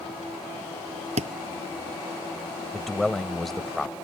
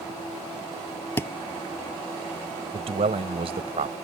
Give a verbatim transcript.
The dwelling was the problem.